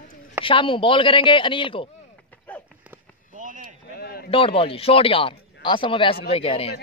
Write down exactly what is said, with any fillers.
Shamu ball करेंगे अनिल को, dot ball जी, shot यार, आसम अवैस भाई कह रहे हैं।